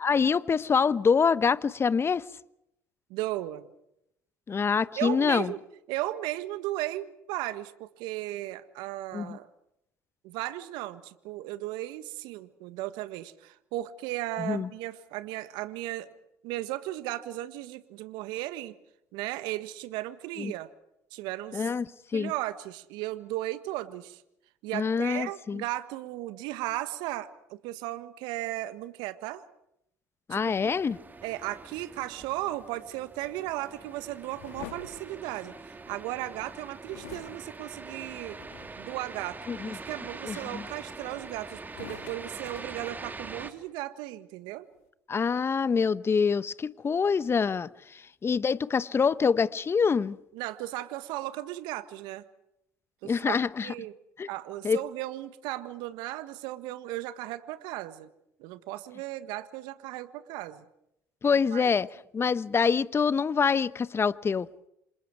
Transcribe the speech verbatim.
Aí o pessoal doa gato siamês? Doa. Ah, aqui eu não. Mesmo, eu mesmo doei vários, porque uh, uhum. vários não, tipo, eu doei cinco da outra vez, porque a uhum. minha, a minha, a minha, meus outros gatos antes de, de morrerem, né, eles tiveram cria, tiveram ah, filhotes, sim. e eu doei todos. E ah, até sim. gato de raça, o pessoal não quer, não quer, tá? Ah, é? É, aqui, cachorro pode ser até vira-lata que você doa com maior facilidade. Agora, gato é uma tristeza você conseguir doar gato. Por uhum. isso que é bom você uhum. não castrar os gatos, porque depois você é obrigado a ficar com um monte de gato aí, entendeu? Ah, meu Deus, que coisa! E daí tu castrou o teu gatinho? Não, tu sabe que eu sou a louca dos gatos, né? Tu sabe que ah, se eu ver um que tá abandonado, se eu ver um, eu já carrego pra casa. Eu não posso ver gato que eu já carrego pra casa. Pois mas... é, mas daí tu não vai castrar o teu.